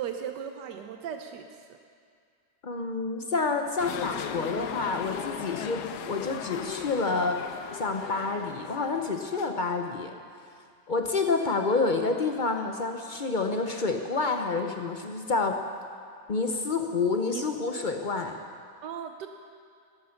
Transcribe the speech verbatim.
做一些规划以后再去一次。嗯，像像法国的话，我自己是我就只去了像巴黎，我好像只去了巴黎。我记得法国有一个地方好像是有那个水怪还是什么，是不是叫尼斯湖？尼斯湖水怪。哦，对，